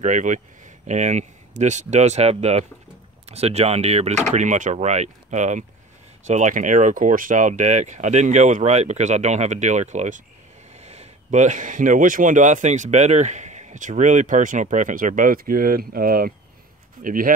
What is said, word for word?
Gravely. And this does have the, it's a John Deere, but it's pretty much a Wright. Um, so like an AeroCore style deck. I didn't go with Wright because I don't have a dealer close. But, you know, which one do I think's better? It's really personal preference. They're both good. Uh, if you have